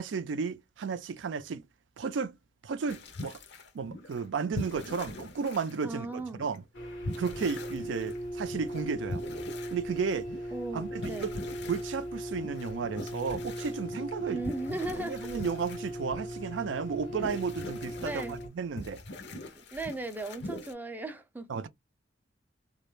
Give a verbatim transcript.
사실들이 하나씩 하나씩 퍼즐 퍼즐 뭐, 뭐 그 만드는 것처럼 거꾸로 만들어지는 아. 것처럼 그렇게 이제 사실이 공개돼요. 근데 그게 오, 아무래도 네. 이것도 골치 아플 수 있는 영화라서 혹시 좀 생각을 해보는 영화 혹시 좋아하시긴 하나요? 뭐 오펜하이머도 좀 비슷하다고 네. 했는데. 네네네, 엄청 좋아해요. 어,